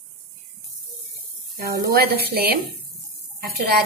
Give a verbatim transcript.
Now lower the flame after adding